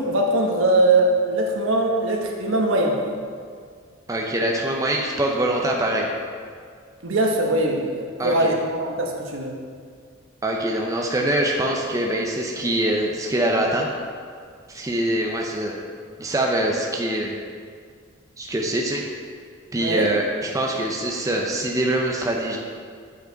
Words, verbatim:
On va prendre euh, l'être humain, l'être humain moyen. Ok, l'être humain moyen qui porte volontaire pareil. Bien sûr, oui, oui. Pour okay. aller faire ce que tu veux. Ok, donc dans ce cas-là, je pense que ben, c'est ce qui, euh, ce qui leur attend. Ce qui, ouais, ils savent euh, ce, qui, ce que c'est, tu sais. Puis ouais. euh, je pense que c'est ça. S'ils développent une stratégie,